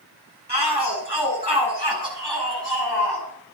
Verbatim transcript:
Ow, ow, ow, ow, ow, ow.